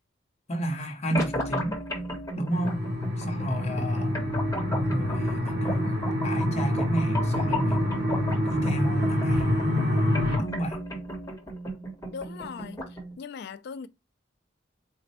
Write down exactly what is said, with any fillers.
Nó là hai hai nhân vật chính, đúng không? Xong rồi, ờ, một người bị đuổi, ải cha cái mẹ, xong rồi đi theo thằng hai, đúng không bạn? Đúng rồi, nhưng mà tôi